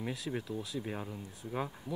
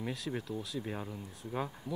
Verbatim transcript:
めしべとおしべあるんですが、